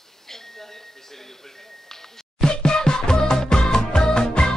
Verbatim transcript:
(no speech)